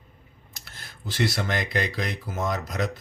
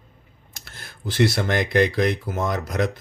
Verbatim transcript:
उसी समय कैकई कुमार भरत